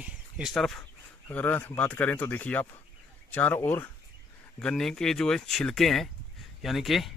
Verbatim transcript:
इस तरफ अगर बात करें तो देखिए आप चारों ओर गन्ने के जो है छिलके हैं, यानी कि